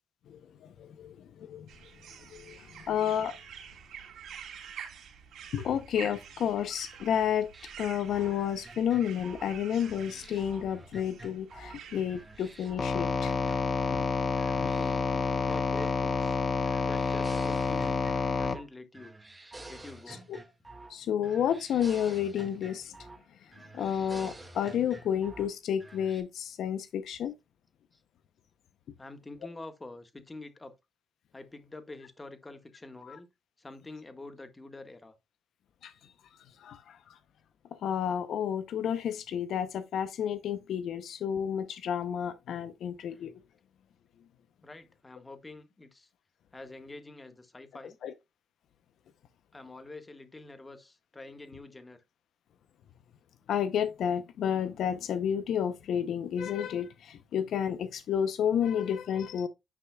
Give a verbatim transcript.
Uh, okay, of course, that uh, one was phenomenal. I remember staying up way too late to finish it. And that just it doesn't let you let you go. So, what's on your reading list? Uh, are you going to stick with science fiction? I'm thinking of uh, switching it up. I picked up a historical fiction novel, something about the Tudor era. Uh, oh, Tudor history. That's a fascinating period. So much drama and intrigue. Right, I am hoping it's as engaging as the sci-fi. I am always a little nervous trying a new genre. I get that, but that's a beauty of reading, isn't it? You can explore so many different worlds.